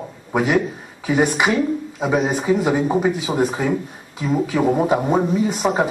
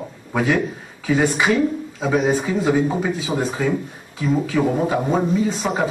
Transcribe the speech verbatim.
Vous voyez qu'il escrime, eh ben l'escrime, vous avez une compétition d'escrime qui, qui remonte à moins mille cent quatre-vingts.